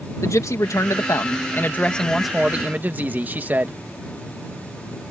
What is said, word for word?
The gypsy returned to the fountain, and addressing once more the image of Zizi, she said,